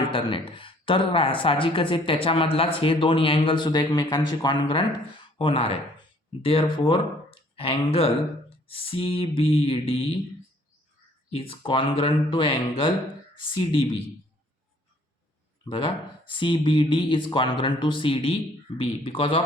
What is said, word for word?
Alternate, तर साहजिकच आहे त्याच्यामधलाच हे दोन्ही अँगल सुद्धा एकमेकांशी कॉन्ग्रंट होणार आहे. Therefore angle C B D is congruent to angle C D बी. बघा, C B D is congruent to C D B because of